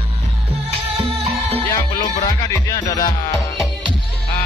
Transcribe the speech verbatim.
Yang belum berangkat di sini ada